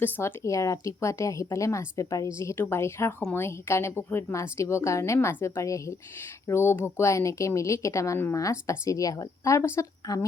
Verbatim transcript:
পিছত ইয়াৰ ৰাতিপুৱাতে আহি পালে মাছ বেপাৰী। যিহেতু বাৰিষাৰ সময় সেইকাৰণে পুখুৰীত মাছ দিবৰ কাৰণে মাছ বেপাৰী আহিল। ৰৌ ভকুৱা এনেকৈ মিলি কেইটামান মাছ বাছি দিয়া হ'ল। তাৰ পাছত আমি